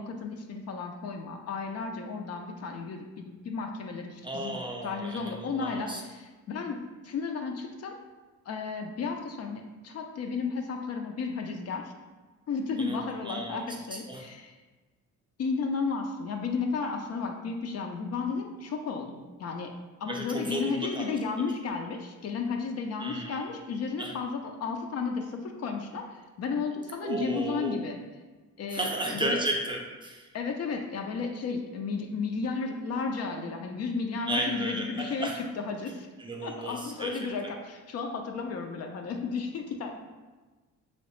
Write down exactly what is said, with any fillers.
Avukatın ismini falan koyma. Aylarca oradan bir tane yürü, bir, bir mahkemeler işte bu taciz Aa, oldu onayla. inanılmaz. Ben sınırdan çıktım. Ee, bir hafta sonra çat diye benim hesaplarıma bir haciz geldi. Bütün var olan her şey. İnanılmaz. İnanamazsın. Ya beni ne kadar aslında bak büyük bir şey yaptı. Ben dedim şok oldum. Yani ama Evet, böyle çok zor gelen durumda haciz bir de kalmış tabii. yanlış gelmiş. Gelen haciz de Hı yanlış hı. gelmiş. Üzerine fazladan altı tane de sıfır koymuşlar. Ben oldum sana Cem Uzan Oo. gibi. Ee, böyle Gerçekten. evet evet ya böyle şey mil- milyarlarca lira hani yüz milyarlarca Aynen lira öyle. gibi bir şeye çıktı haciz. İnanılmaz Aslında öyle bir rakam. gerçekten. Şu an hatırlamıyorum bile hani düşünürken.